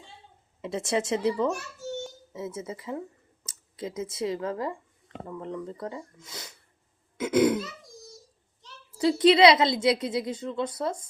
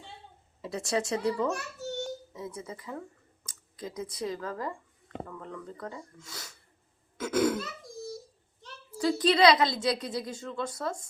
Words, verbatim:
এটা ছেঁচে দিব। এই যে দেখেন কেটেছি এইভাবে লম্বা লম্বি করে। তুই কি রে খালি জেকি জেকি শুরু করছস?